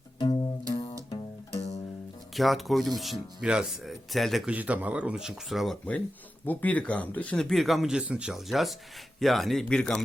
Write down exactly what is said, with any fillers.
Kağıt koyduğum için biraz telde gıcırdama var. Onun için kusura bakmayın. Bu bir gramdı. Şimdi bir gram incesini çalacağız. Yani bir gram